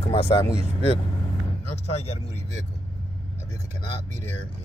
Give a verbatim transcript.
Come outside, move your vehicle. Next time you gotta move your vehicle. That vehicle cannot be there.